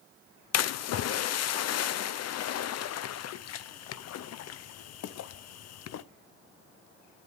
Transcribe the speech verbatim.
(no speech)